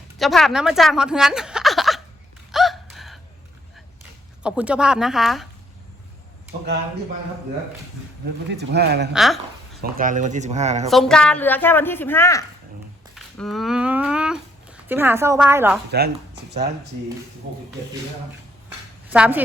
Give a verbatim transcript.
เจ้าภาพนะมาจ้างฮอตงั้น ขอบคุณเจ้าภาพนะคะสงกรานต์ที่บ้านครับเหลือวันที่สิบห้านะครับอะสงกรานต์เลยวันที่สิบห้านะครับสงกรานต์เหลือแค่วันที่สิบห้าอืมสิบห้าเศร้าบ่ายเหรอสิบสามสิบสามสิบสี่สิบหกสิบเจ็ดปีแล้วครับสามสิบ